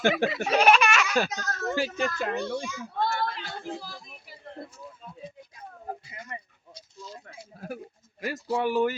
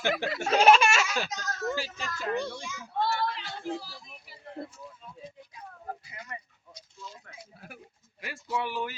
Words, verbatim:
chết trái luôn. Đấy con lôi.